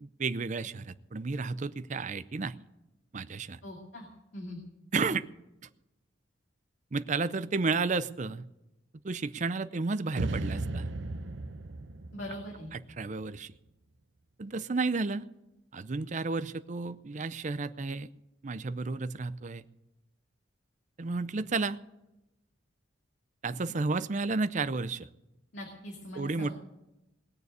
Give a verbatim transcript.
वेगवेगळ्या शहरात. पण मी राहतो तिथे आय-आय-टी नाही, माझ्या शहरात. हो का? हं, हं. मग त्याला जर ते मिळालं असतं, तर तो शिक्षणाला तेव्हाच बाहेर पडला असता. अ बरोबर आहे. अठराव्या वर्षी. तर तसं नाही झालं. अजून चार वर्ष तो याच शहरात आहे, माझ्याबरोबरच राहतोय. तर मी म्हटलं चला. त्याचा सहवास मिळाला ना चार वर्ष. नक्कीच तुम्हाला एवढी मोठ सह